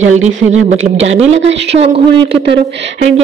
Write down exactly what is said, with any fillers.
जल्दी से मतलब जाने लगा स्ट्रॉन्ग होल्ड की तरफ। एंड